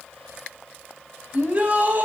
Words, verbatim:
No!